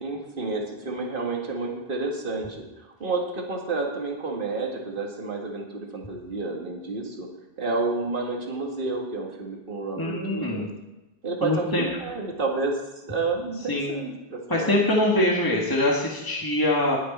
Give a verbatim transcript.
Sim, sim, esse filme realmente é muito interessante. Um outro que é considerado também comédia, apesar de ser mais aventura e fantasia, além disso, é o Uma Noite no Museu, que é um filme com o Robert Williams. Hum, Ele pode ser um não filme tem. leve, talvez ah, Sim. interessante para Faz tempo que eu não vejo esse. Eu já assistia.